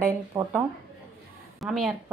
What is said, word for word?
Line போட்டோம். மாமியார்